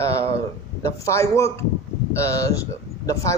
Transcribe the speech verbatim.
uh, the firework uh, the firework